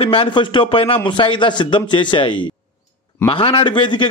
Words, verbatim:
Manifesto పైన ముసాయిదా సిద్ధం చేశాయి. మహానాడు వేదిక